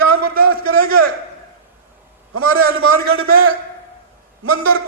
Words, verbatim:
क्या बर्दाश्त करेंगे। हमारे हनुमानगढ़ में मंदिर